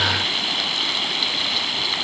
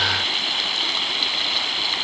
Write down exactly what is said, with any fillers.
(no speech)